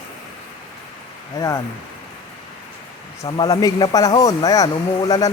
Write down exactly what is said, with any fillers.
Ayan. Sa malamig na panahon, ayan, umuulan na